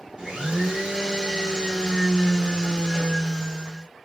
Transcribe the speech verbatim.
(no speech)